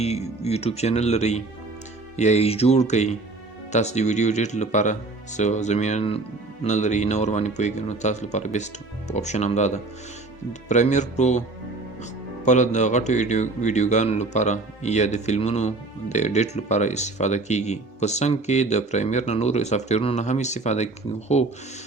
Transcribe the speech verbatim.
یوټیوب چینل لرئ یا یې جوړ کړئ، تاسو د ویډیو ایډیټ لپاره څه زمینه نه لرئ، نه ورباندې پوهېږئ، نو تاسو لپاره بیسټ اپشن همدا ده. پریمیر پرو خپله د غټو ویډیوګانو لپاره یا د فلمونو د ایډیټ لپاره استفاده کیږي. په څنګ کې د پریمیر نه نورو سافټویرونو نه هم استفاده کیږي، خو